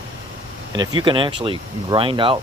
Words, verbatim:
And if you can actually grind out